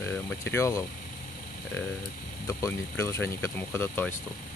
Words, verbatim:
материалов, дополнительных приложений к этому ходатайству.